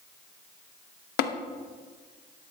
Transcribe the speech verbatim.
(no speech)